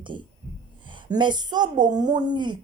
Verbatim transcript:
Mais so bo moni